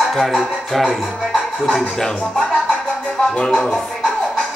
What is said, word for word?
Carry, carry, put it down. One love.